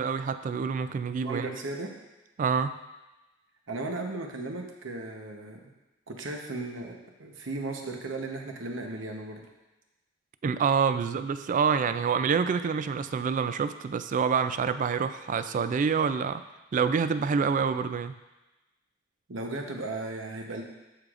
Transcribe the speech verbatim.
قوي حتى بيقولوا ممكن نجيبه يعني. جارسيا ده، اه. انا وانا قبل ما اكلمك آه، كنت شايف ان في مصدر كده قال ان احنا كلمنا ايميليانو برضه. إم- اه بالظبط، بس اه يعني هو اميليانو كده كده مش من استون فيلا، انا شفت، بس هو بقى مش عارف بقى هيروح على السعوديه ولا. لو جه هتبقى حلوه قوي قوي برضه يعني. لو جه تبقى يعني هيبقى